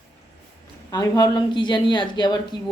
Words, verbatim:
আমি ভাবলাম কি জানি আজকে আবার কি